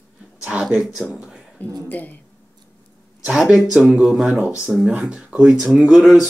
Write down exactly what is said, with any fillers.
자백 증거예요. 음, 네. 자백 증거만 없으면 거의 증거를